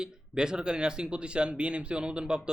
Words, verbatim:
বেসরকারি নার্সিং প্রতিষ্ঠান বিএনএমসি অনুমোদনপ্রাপ্ত